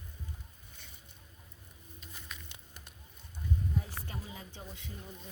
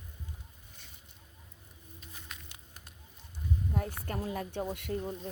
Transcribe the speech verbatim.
Guys কেমন লাগছে অবশ্যই বলবে।